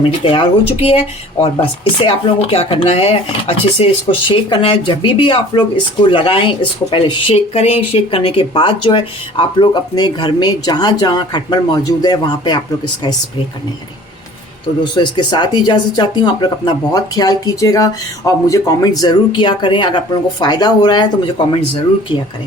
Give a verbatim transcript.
मेरी तैयार हो चुकी है और बस इसे आप लोगों को क्या करना है, अच्छे से इसको शेक करना है। जब भी भी आप लोग इसको लगाएं, इसको पहले शेक करें। शेक करने के बाद जो है आप लोग अपने घर में जहाँ जहाँ खटमल मौजूद है वहाँ पे आप लोग इसका स्प्रे करने लगें। तो दोस्तों इसके साथ ही इजाज़त चाहती हूँ। आप लोग अपना बहुत ख्याल कीजिएगा और मुझे कमेंट ज़रूर किया करें। अगर आप लोगों को फ़ायदा हो रहा है तो मुझे कमेंट ज़रूर किया करें।